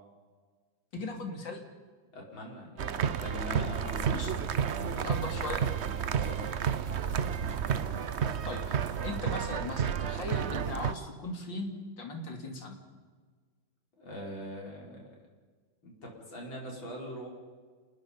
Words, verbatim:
تيجي ناخد مثال. اتمنى اكبر شويه. طيب انت مثلا مثلا تخيل انت عاوز تكون فين كمان ثلاثين سنه. آه... انت بتسالني انا سؤال